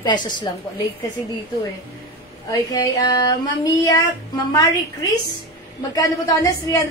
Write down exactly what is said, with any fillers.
Pesos lang po. Late kasi dito eh. Okay, uh, Mamiya, Mamari Chris, magkano po ito? three hundred